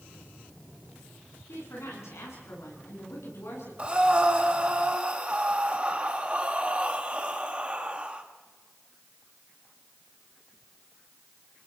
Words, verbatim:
She'd forgotten to ask for one, and the wicked dwarfs had...